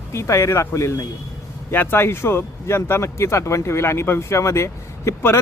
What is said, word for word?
ती तयारी दाखवलेली नाहीये. याचा हिशोब जनता नक्कीच आठवण ठेवेल आणि भविष्यामध्ये हे परत